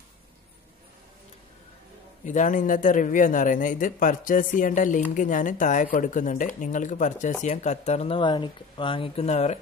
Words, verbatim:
ഇതാണ് ഇന്നത്തെ റിവ്യൂ എന്ന് പറയുന്നത്. ഇത് പർച്ചേസ് ചെയ്യേണ്ട ലിങ്ക് ഞാൻ താഴെ കൊടുക്കുന്നുണ്ട്. നിങ്ങൾക്ക് പർച്ചേസ് ചെയ്യാൻ. ഖത്തറിൽ നിന്ന് വാങ്ങി വാങ്ങിക്കുന്നവർ